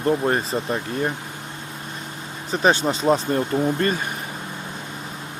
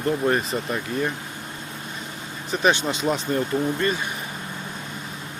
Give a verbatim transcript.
Подобається, так є. Це теж наш власний автомобіль.